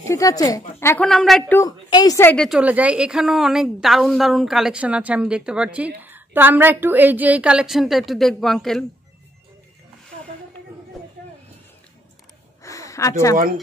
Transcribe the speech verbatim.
ঠিক আছে, এখন আমরা একটু এই সাইডে চলে যাই। এখানেও অনেক দারুণ দারুণ কালেকশন আছে আমি দেখতে পাচ্ছি। তো আমরা একটু এই যে এই কালেকশনটা একটু দেখবো আঙ্কেল। আচ্ছা